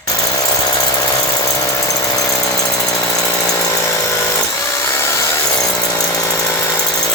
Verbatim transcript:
(no speech)